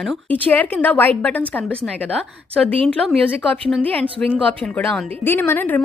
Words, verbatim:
ఈ చైర్ కింద white buttons కనిపిస్తున్నాయి కదా, సో దీంట్లో మ్యూజిక్ ఆప్షన్ ఉంది అండ్ స్వింగ్ ఆప్షన్ కూడా ఉంది. దీన్ని మనం